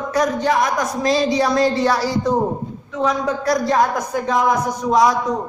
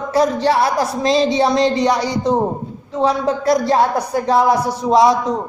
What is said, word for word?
bekerja atas media-media itu. Tuhan bekerja atas segala sesuatu.